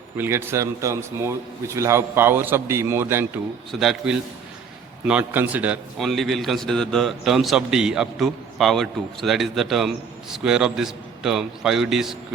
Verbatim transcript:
we'll get some terms more which will have powers of D more than two, so that will not consider. Only we'll consider the terms of D up to power two. So that is the term square of this term five D square